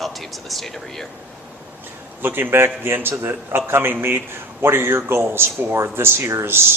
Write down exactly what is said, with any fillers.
top teams in the state every year. Looking back again to the upcoming meet, what are your goals for this year's